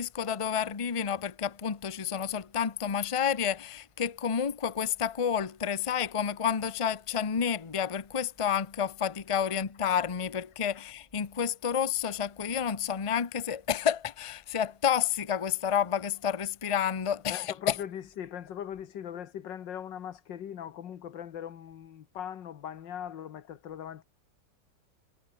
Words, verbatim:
capisco da dove arrivino perché appunto ci sono soltanto macerie che comunque questa coltre, sai, come quando c'è c'è nebbia, per questo anche ho fatica a orientarmi perché in questo rosso c'è que- io non so neanche se, se è tossica questa roba che sto respirando. Penso proprio di sì, penso proprio di sì, dovresti prendere una mascherina o comunque prendere un panno, bagnarlo, mettertelo davanti